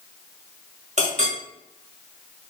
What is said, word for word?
(no speech)